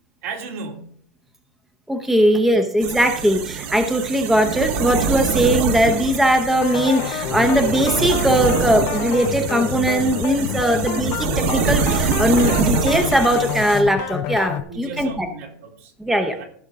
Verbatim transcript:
as you know. Okay, yes, exactly. I totally got it. What you are saying that these are the main and the basic uh, uh, related components, means uh, the basic technical um, details about a ca- laptop. Yeah, you Details can of check. laptops. Yeah, yeah. Right.